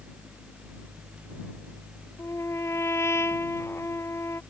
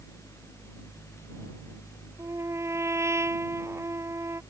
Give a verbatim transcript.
(no speech)